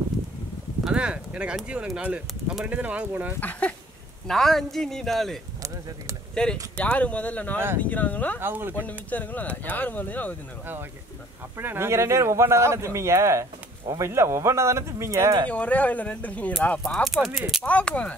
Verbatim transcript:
அதான் எனக்கு அஞ்சு உனக்கு நாலு நம்ம ரெண்டு தானே வாங்க போனா நான் அஞ்சு நீ நாலு அதான் சேர்த்துக்கல சரி யாரு முதல்ல நாலு திங்கிறாங்களோ அவங்களுக்கு ஒன்று மிச்சம் இருக்குங்களா யாரு முதல்ல அவங்க தின்னாங்களோ ஓகே அப்படின்னா நீங்க ரெண்டு பேரும் ஒவ்வொன்றா தானே திம்பீங்க ஒவ்வொரு இல்லை ஒவ்வொன்றா தானே திம்பீங்க நீங்க ஒரே வயல ரெண்டு திம்பீங்களா பாப்பா பாப்பேன்